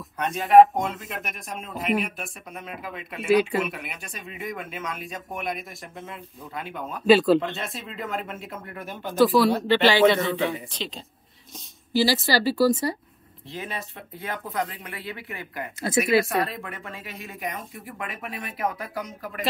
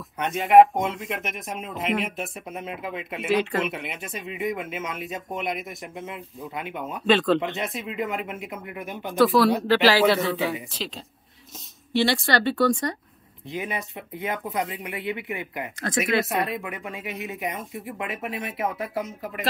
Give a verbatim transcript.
हाँ जी, अगर आप कॉल भी करते हैं, जैसे हमने उठाई लिया, दस से पंद्रह मिनट का वेट कर लेना, कॉल कर लेंगे। जैसे वीडियो ही बन रही है, मान लीजिए आप कॉल आ रही है तो इस टाइम पे मैं उठा नहीं पाऊंगा, बिल्कुल, पर जैसे ही वीडियो हमारी बनके कंप्लीट होती है हम तो फोन रिप्लाई कर देते हैं। ठीक है, ये नेक्स्ट फैब्रिक कौन सा है? ये नेक्स्ट ये आपको फैब्रिक मिल रहा है, ये भी क्रेप का है। अच्छा, क्रेप सारे बड़े पने का ही लेके आया हूँ, क्योंकि बड़े पने में क्या होता है, कम कपड़े